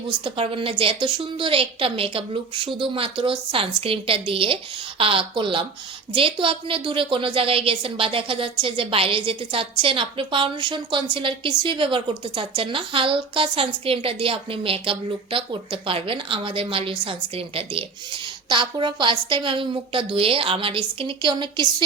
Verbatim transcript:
বুঝতে পারবেন না যে এত সুন্দর একটা মেকআপ লুক শুধুমাত্র সানস্ক্রিনটা দিয়ে করলাম। যেহেতু আপনি দূরে কোনো জায়গায় গেছেন বা দেখা যাচ্ছে যে বাইরে যেতে চাচ্ছেন, আপনি ফাউন্ডেশন কনসিলার কিছুই ব্যবহার করতে চাচ্ছেন না, হালকা সানস্ক্রিনটা দিয়ে আপনি মেকআপ লুকটা করতে পারবেন আমাদের মালিও সানস্ক্রিনটা দিয়ে। তারপরে ফার্স্ট টাইম আমি মুখটা ধুয়ে আমার স্কিনে কি অনেক কিছু